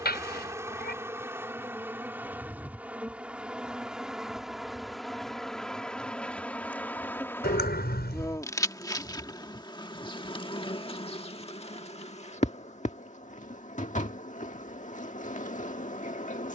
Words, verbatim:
Uh,